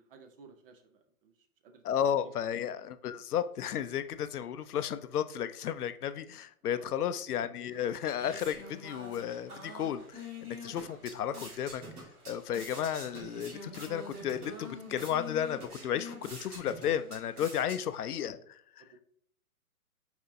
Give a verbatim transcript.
حاجة صورة شاشة بقى، أنت مش مش قادر تمسك آه، إيدك. فهي بالضبط يعني زي كده زي ما بيقولوا flash and blood في الأفلام الأجنبي، بقت خلاص يعني آخرك فيديو video call إنك تشوفهم بيتحركوا قدامك، آآ، فيا جماعة اللي أنتم بتقولوه ده أنا كنت اللي أنتم بتتكلموا عنه ده أنا ب كنت باعيشه كنت باشوفه في الأفلام، أنا دلوقتي عايشه حقيقة. طب